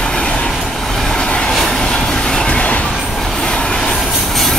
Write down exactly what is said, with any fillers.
(no speech)